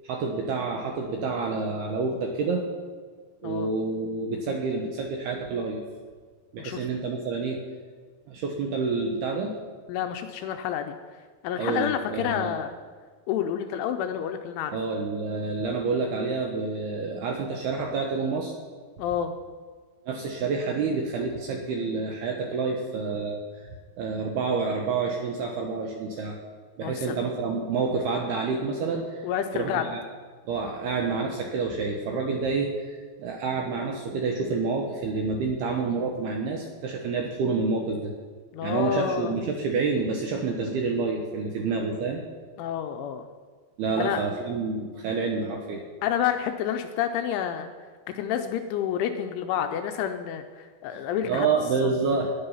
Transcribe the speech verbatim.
حاطط بتاع حاطط بتاع على على اوضتك كده، اه. وبتسجل بتسجل حياتك اللايف، بحيث ان شفت. انت مثلا ايه. شفت انت البتاع ده؟ لا ما شفتش انا الحلقه دي. انا الحلقه اللي انا او فاكرها. قول قول انت الاول، بعدين انا بقول لك اللي انا عارفه. اه اللي انا بقول لك عليها ب- عارف انت الشريحه بتاعت ايلون ماسك؟ اه. نفس الشريحه دي بتخليك تسجل حياتك لايف، آه، آه، اربعة وعشرين ساعه في اربعة وعشرين ساعه، بحيث وعايز انت تر- مثلا موقف عدى عليك مثلا، وعايز تروح ترجع انت له. هو قاعد مع نفسك كده وشايف. فالراجل ده ايه، قاعد مع نفسه كده يشوف المواقف اللي ما بين تعامل مراته مع الناس، اكتشف انها بتخونه من الموقف ده. يعني هو ما شافش ما اه. شافش بعينه، بس شاف من تسجيل اللايف اللي في دماغه، فاهم؟ اه. اه. لا لا، انا فافلام خيال علمي حرفيا. انا بقى الحته اللي انا شفتها تانية، كانت الناس بيدوا ريتنج لبعض، يعني مثلا آه، قابلت حد اه الصبح. بالظبط.